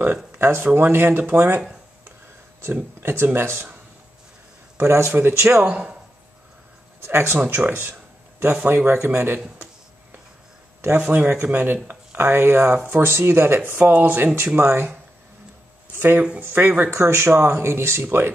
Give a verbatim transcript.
But as for one-hand deployment, it's a, it's a mess. But as for the chill, it's an excellent choice. Definitely recommended. Definitely recommended. I uh, foresee that it falls into my fav favorite Kershaw A D C blade.